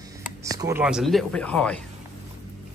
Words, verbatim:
Scored line's a little bit high.